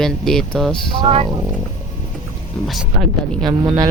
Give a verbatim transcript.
dito. So basta galingan mo na